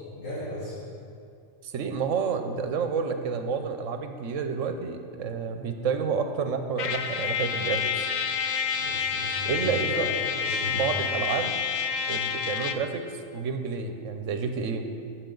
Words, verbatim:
ثري، ما هو د- زي ما بقول لك كده، معظم الالعاب الجديده دلوقتي آه، بيتجهوا اكتر نحو ناحيه ناحيه الجرافيكس، الا اذا بعض الالعاب بتعملوا جرافيكس وجيم بلاي، يعني زي جي تي ايه.